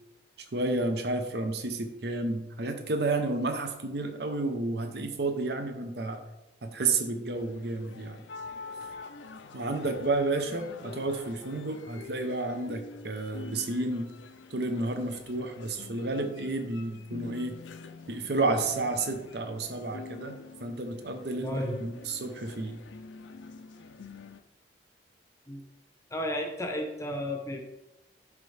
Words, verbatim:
شوية مش عارف رمسيس الكام، حاجات كده يعني، والمتحف كبير قوي وهتلاقيه فاضي يعني، فانت هتحس بالجو جامد يعني. وعندك بقى يا باشا هتقعد في الفندق، هتلاقي بقى عندك آه، بسين طول النهار مفتوح، بس في الغالب ايه بيكونوا ايه بيقفلوا على الساعة ستة أو سبعة كده، فأنت بتقضي ليلتك والله. من الصبح فيه. اه يعني انت انت